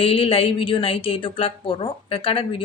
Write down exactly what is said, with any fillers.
Daily live video night eight ஓ clock போடுறோம். Recorded video